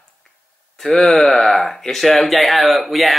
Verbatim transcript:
thưa sẽ ujai ujai